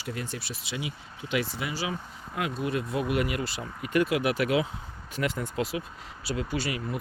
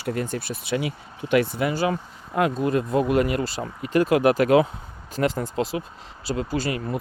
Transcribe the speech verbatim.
więcej przestrzeni, tutaj zwężam, a góry w ogóle nie ruszam i tylko dlatego tnę w ten sposób, żeby później móc